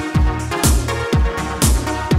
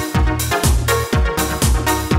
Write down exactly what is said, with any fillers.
(no speech)